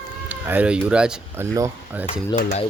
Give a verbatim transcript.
આયરો યુવરાજ અન્નો અને જિલ્લો લાઈવ